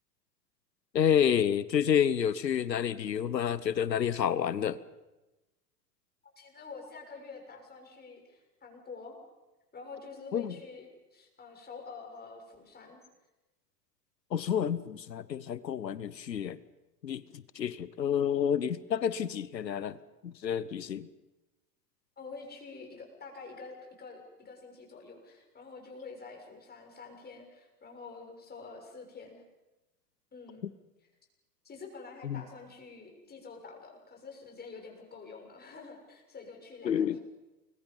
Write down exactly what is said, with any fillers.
哎，最近有去哪里旅游吗？觉得哪里好玩的？其实我下个月打算去韩国，然后就是会嗯，去呃首尔和釜山。哦，首尔、釜山，哎，韩国我还没有去耶。你，你呃，你大概去几天来了？你这旅行？我会去一个大概一个一个一个星期左右，然后就会在釜山三天，然后首尔四天。嗯，其实本来还打嗯，算去济州岛的，可是时间有点不够用了，所以就去那个。对，